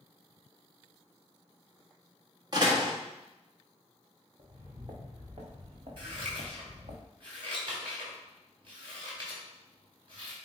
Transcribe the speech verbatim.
(no speech)